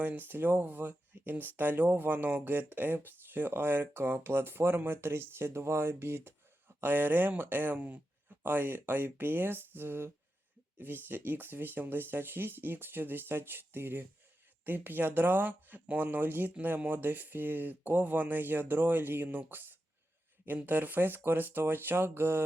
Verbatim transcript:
Інстальовано GetApps чи ей ар кей, платформи тридцять два біт, ей ар ем, ем ай пі ес, ікс вісімдесят шість, ікс шістдесят чотири. Тип ядра – монолітне модифіковане ядро Linux. Інтерфейс користувача